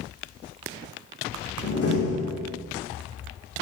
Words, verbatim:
(no speech)